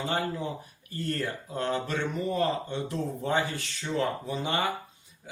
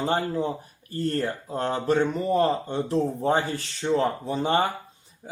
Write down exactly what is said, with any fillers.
банально і е, беремо до уваги, що вона